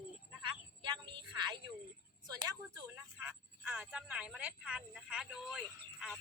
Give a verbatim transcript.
นะคะยังมีขายอยู่ส่วนย่าคูจูนะคะจำหน่ายเมล็ดพันธุ์นะคะโดย